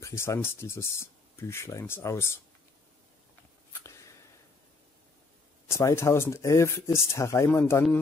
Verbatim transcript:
Brisanz dieses Büchleins aus. zweitausendelf ist Herr Reimann dann